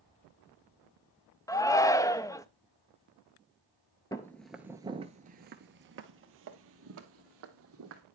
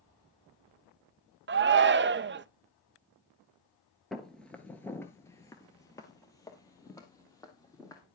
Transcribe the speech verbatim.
(no speech)